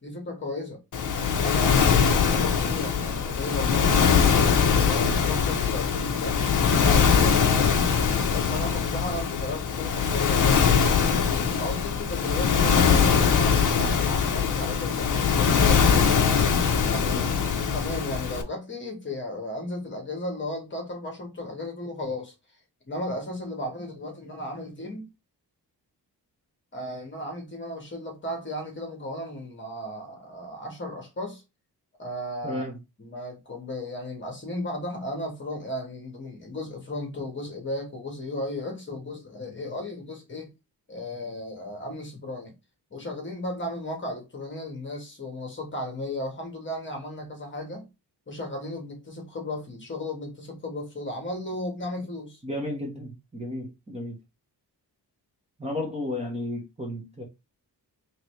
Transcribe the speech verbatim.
Dice otra cosa. تمام، يعني لو جات لي في انزل في الاجازه اللي هو التلات اربع شهور بتوع الاجازه دول وخلاص. انما الاساس اللي بعمله دلوقتي ان انا عامل تيم. آه، ان انا عامل تيم انا والشله بتاعتي، يعني كده مكونه من آه، عشر اشخاص. آه تمام. ما ك- ب- يعني مقسمين بعضها، انا فرونت يعني من جزء فرونت وجزء باك وجزء يو اي يو اكس وجزء اي اي وجزء ايه آه، امن سيبراني. وشغالين بقى بنعمل مواقع الكترونيه للناس ومنصات تعليميه، والحمد لله يعني عملنا كذا حاجه. وشغالين وبنكتسب خبره في الشغل وبنكتسب خبره في سوق العمل وبنعمل فلوس. جميل جدا، جميل جميل. انا برضو يعني كنت